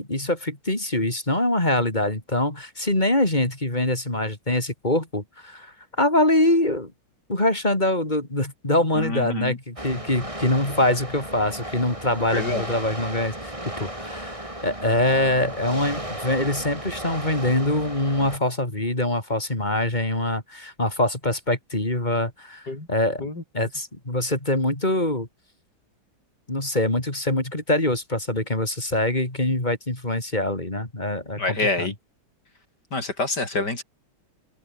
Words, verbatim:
Isso é fictício, isso não é uma realidade. Então, se nem a gente que vende essa imagem tem esse corpo, avalie o restante da, do- da da humanidade, né? Uhum. Que, que, que, que não faz o que eu faço, que não trabalha com o que eu Exato. trabalho, que não ganha. Tipo, é, é é uma, eles sempre estão vendendo uma falsa vida, uma falsa imagem, uma, uma falsa perspectiva. Sim, É, sim. é você ter muito, não sei, é muito, ser muito criterioso para saber quem você segue e quem vai te influenciar ali, né? É, é É, complicado. aí. Não, você tá certo.